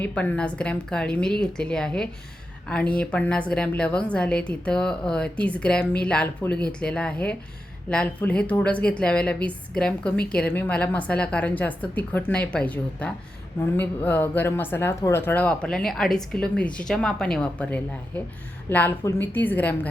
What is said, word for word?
मी पन्नास ग्रॅम काळी मिरी घेतलेली आहे आणि पन्नास ग्रॅम लवंग झाले. तिथं तीस ग्रॅम मी लाल फूल घेतलेलं आहे. लाल फूल हे थोडंच घेतल्या वेळेला वीस ग्रॅम कमी केलं मी, मला मसाला कारण जास्त तिखट नाही पाहिजे होता म्हणून मी गरम मसाला थोडा थोडा वापरला आणि अडीच किलो मिरचीच्या मापाने वापरलेला आहे. लाल फूल मी तीस ग्रॅम